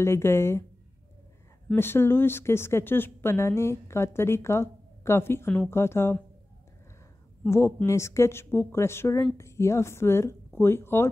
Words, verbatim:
ले गए। Mister Louis के स्केचेस बनाने का तरीका काफ़ी अनोखा था। वो अपने स्केच बुक रेस्टोरेंट या फिर कोई और